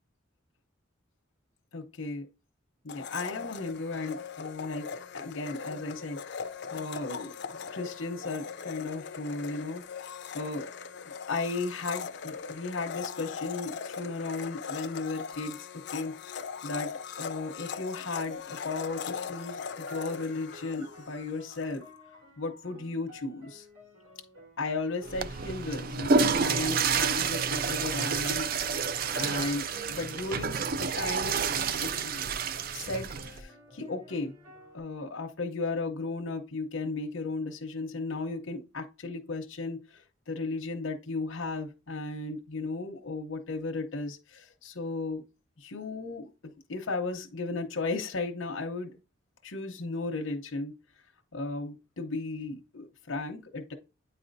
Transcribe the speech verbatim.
Okay. Yeah, I am a Hindu, and uh, like again, as I said, uh, Christians are kind of uh, you know. Uh, I had we had this question thrown around when we were kids. Okay, that uh, if you had a power to choose your religion by yourself, what would you choose? I always said Hinduism. I can choose it whatever I want, and but you at the time said कि okay, uh, after you are a grown up you can make your own decisions, and now you can actually question the religion that you have, and you know, or whatever it is. So you, if I was given a choice right now, I would choose no religion. Um, to be frank, it